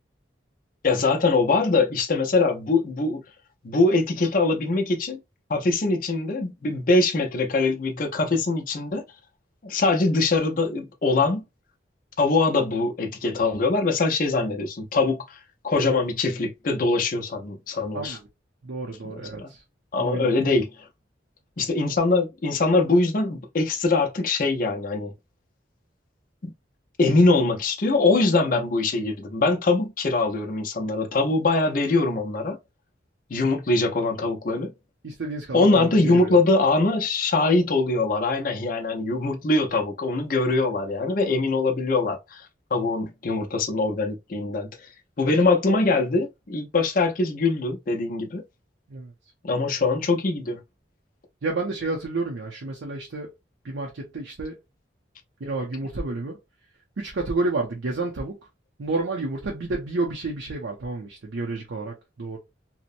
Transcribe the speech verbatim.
Ya, zaten o var da, işte, mesela bu bu bu etiketi alabilmek için kafesin içinde bir beş metrekarelik bir ka kafesin içinde sadece dışarıda ı olan tavuğa da bu etiketi alıyorlar ve sen şey zannediyorsun, tavuk kocaman bir çiftlikte dolaşıyor san sanıyorsun Aynen. Doğru, doğru, mesela evet. ama Oyun öyle değil. İşte, insanlar insanlar bu yüzden b ekstra artık şey, yani, hani emin olmak istiyor. O yüzden ben bu işe girdim. Ben tavuk kiralıyorum insanlara. Tavuğu bayağı veriyorum onlara, yumurtlayacak olan tavukları. İstediğiniz kadar Onlar da tavuğu çevirin. yumurtladığı ana şahit oluyorlar. Aynen, yani, hani, yumurtluyor tavuk. Onu görüyorlar, yani, ve emin olabiliyorlar tavuğun yumurtasının organikliğinden. Bu benim aklıma geldi. İlk başta herkes güldü, dediğin gibi. Evet. Ama şu an çok iyi gidiyor. Ya ben de şeyi hatırlıyorum ya. Şu mesela işte bir markette işte yine o yumurta bölümü. Üç kategori vardı. Gezen tavuk, normal yumurta, bir de biyo bir şey bir şey var, tamam mı, işte biyolojik olarak doğru